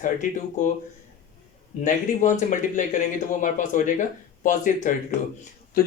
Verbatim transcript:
Thirty two को negative one से multiply करेंगे तो वो हमारे पास हो जाएगा पॉजिटिव थर्टी टू। तो